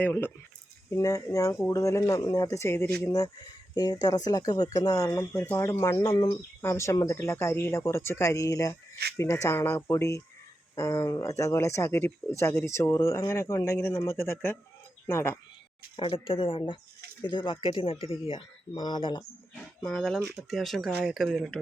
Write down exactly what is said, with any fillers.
ഉള്ളൂ. പിന്നെ ഞാൻ കൂടുതലും ഇതിനകത്ത് ചെയ്തിരിക്കുന്ന ഈ ടെറസിലൊക്കെ വെക്കുന്ന കാരണം ഒരുപാട് മണ്ണൊന്നും ആവശ്യം വന്നിട്ടില്ല. കരിയില, കുറച്ച് കരിയില, പിന്നെ ചാണകപ്പൊടി, അതുപോലെ ചകിരി ചകിരിച്ചോറ് അങ്ങനെയൊക്കെ ഉണ്ടെങ്കിൽ നമുക്കിതൊക്കെ നടാം. അടുത്തത് വേണ്ട ഇത് ബക്കറ്റിൽ നട്ടിരിക്കുക മാതളം. മാതളം അത്യാവശ്യം കായൊക്കെ വീണിട്ടുണ്ട്.